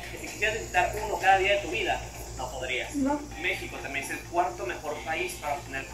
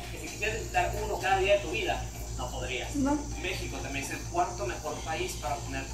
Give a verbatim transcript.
Si quisieras visitar uno cada día de tu vida, no podrías. No. México también es el cuarto mejor país para obtener